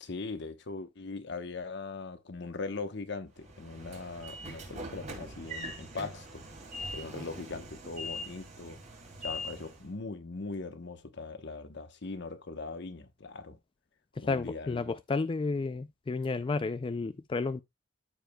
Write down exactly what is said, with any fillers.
Sí, de hecho vi- había como un reloj gigante en una, una colocación así en, en Pasto. Había un reloj gigante todo bonito. O sea, me pareció muy, muy hermoso, ta- la verdad. Sí, no recordaba Viña, claro. Es Como la, la olvidar. postal de, de Viña del Mar, es el reloj.